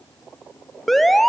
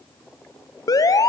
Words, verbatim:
(no speech)